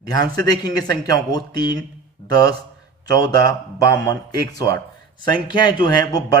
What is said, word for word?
ध्यान से देखेंगे संख्याओं को, तीन, दस, चौदह, बावन, एक सौ आठ संख्याएं जो हैं वो